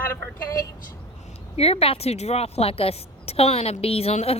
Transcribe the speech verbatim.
out of her cage. You're about to drop like a ton of bees on the other